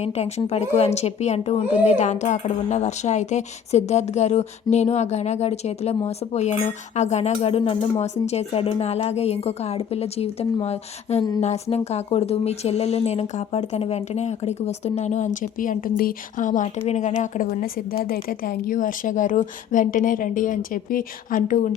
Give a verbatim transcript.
ఏం టెన్షన్ పడకు అని చెప్పి అంటూ ఉంటుంది. దాంతో అక్కడ ఉన్న వర్ష అయితే సిద్ధార్థ్ గారు నేను ఆ ఘనగాడు చేతిలో మోసపోయాను, ఆ ఘనగాడు నన్ను మోసం చేశాడు, నాలాగే ఇంకొక ఆడపిల్ల జీవితం నాశనం కాకూడదు, మీ చెల్లెలు నేను కాపాడుతాను, వెంటనే అక్కడికి వస్తున్నాను అని చెప్పి అంటుంది. ఆ మాట వినగానే అక్కడ ఉన్న సిద్ధార్థ్ అయితే థ్యాంక్ యూ వర్ష గారు, వెంటనే రండి అని చెప్పి అంటూ